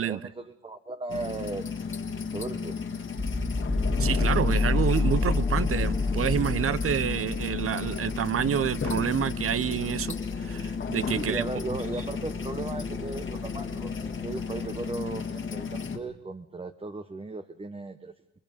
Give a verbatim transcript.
Sí, claro, es algo muy preocupante. Puedes imaginarte el, el tamaño del problema que hay en eso. De que, que... Y aparte el problema es que es lo tamaño. Hay un país de cuatro millones de habitantes contra Estados Unidos que tiene trescientos